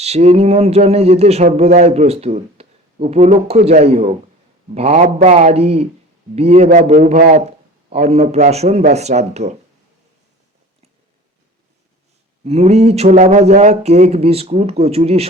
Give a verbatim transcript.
সে নিমন্ত্রণে যেতে সর্বদাই প্রস্তুত, উপলক্ষ যাই হোক, ভাব বা আড়ি, বিয়ে বা বৌভাত, অন্নপ্রাশন বা শ্রাদ্ধ। মুড়ি, ছোলা ভাজা, কেক, বিস্কুট, কচুরি